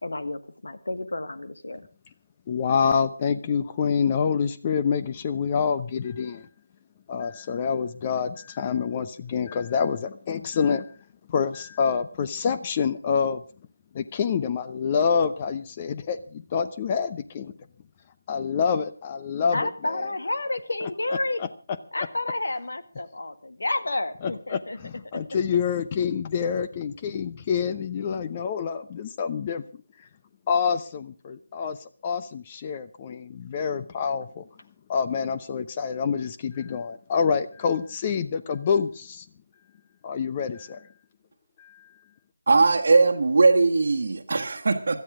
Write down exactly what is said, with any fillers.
And I yield this mic. Thank you for allowing me to share. Wow, thank you, Queen. The Holy Spirit making sure we all get it in. Uh, so that was God's time, and once again, because that was an excellent per, uh, perception of the kingdom. I loved how you said that. You thought you had the kingdom. I love it. I love I it, man. I had a King Gary. I thought I had my stuff all together. Until you heard King Derek and King Ken, and you're like, no, hold up, this is something different. Awesome, awesome, awesome share, Queen. Very powerful. Oh, man, I'm so excited. I'm going to just keep it going. All right, Coach C, the caboose. Are you ready, sir? I am ready.